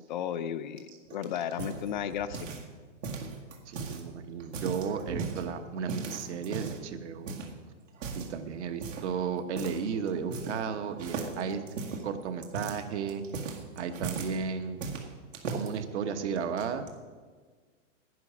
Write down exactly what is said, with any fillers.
todo y, y verdaderamente una desgracia. Sí, yo he visto la, una miniserie de H B O y también he visto, he leído, he buscado y hay cortometrajes, hay también como una historia así grabada